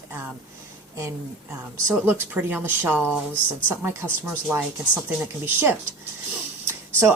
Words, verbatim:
Um, and um, so it looks pretty on the shelves and something my customers like and something that can be shipped. So